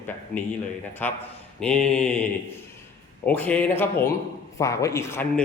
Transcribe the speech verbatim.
แบบนี้เลยนะครับนี่โอเคนะครับผมฝากไว้อีกคันหนึ่ง